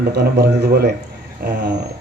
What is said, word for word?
കണ്ടെത്താനും പറഞ്ഞതുപോലെ